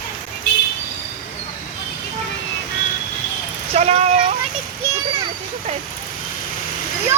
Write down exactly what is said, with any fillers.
चलो